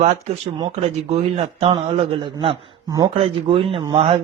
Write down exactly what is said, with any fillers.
વાત કરશું મોખરાજી ગોહિલના ત્રણ અલગ અલગ નામ. મોખરાજી ગોહિલને મહાવીર